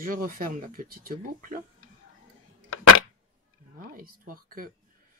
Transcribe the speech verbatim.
Je referme la petite boucle. Voilà, histoire que